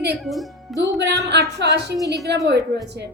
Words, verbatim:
দেখুন দু গ্রাম আটশো আশি মিলিগ্রাম ওয়েট রয়েছে।